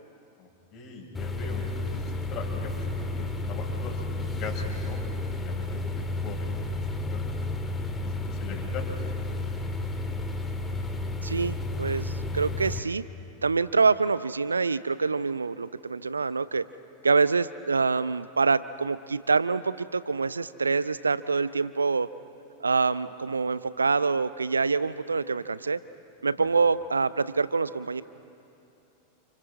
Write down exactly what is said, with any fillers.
И это его страх нет. А вот просто газ, но sí, pues creo que sí. También trabajo en oficina y creo que es lo mismo, lo que te mencionaba, ¿no? Que, que a veces um, para como quitarme un poquito como ese estrés de estar todo el tiempo um, como enfocado, que ya llega un punto en el que me cansé, me pongo a platicar con los compañeros.